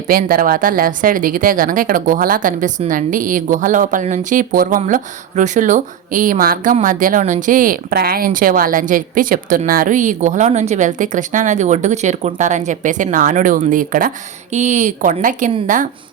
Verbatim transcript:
అయిపోయిన తర్వాత left side దిగితే కనుక ఇక్కడ గుహలా కనిపిస్తుందండి. ఈ గుహ లోపల నుంచి పూర్వంలో ఋషులు ఈ మార్గం మధ్యలో నుంచి ప్రయాణించే వాళ్ళని చెప్పి చెప్తున్నారు. ఈ గుహలో నుంచి వెళ్తే కృష్ణానది ఒడ్డుకు చేరుకుంటారని చెప్పేసి నానుడి ఉంది. ఇక్కడ ఈ కొండ కింద